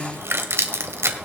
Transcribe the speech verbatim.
(no speech)